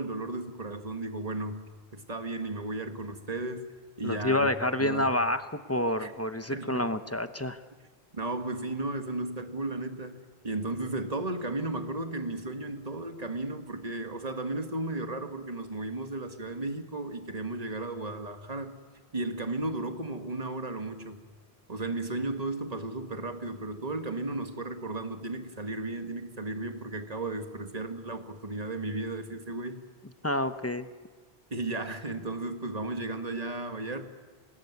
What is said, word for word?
el dolor de su corazón dijo, bueno, está bien y me voy a ir con ustedes. Y los ya, iba a dejar bien no, abajo por, por irse con la muchacha. No, pues sí, no, eso no está cool, la neta. Y entonces de todo el camino, me acuerdo que en mi sueño, en todo el camino, porque, o sea, también estuvo medio raro porque nos movimos de la Ciudad de México y queríamos llegar a Guadalajara. Y el camino duró como una hora a lo mucho. O sea, en mi sueño todo esto pasó súper rápido, pero todo el camino nos fue recordando, tiene que salir bien, tiene que salir bien porque acabo de despreciar la oportunidad de mi vida, decía ese güey. Ah, ok. Y ya, entonces pues vamos llegando allá a Vallarta.